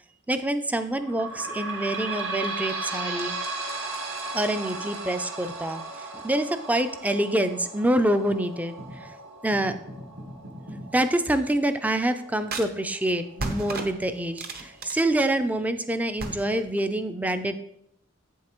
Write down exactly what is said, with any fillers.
Like when someone walks in wearing a well draped sari or a neatly pressed kurta, there is a quiet elegance, no logo needed. Uh, that is something that I have come to appreciate more with the age. Still, there are moments when I enjoy wearing branded